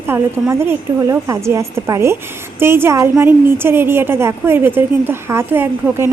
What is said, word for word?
তাহলে তোমাদের একটু হলেও কাজে আসতে পারে। তো এই যে আলমারির নিচের এরিয়াটা দেখো, এর ভেতরে কিন্তু হাতও এক ঢোকে না।